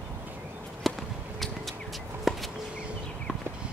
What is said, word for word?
(no speech)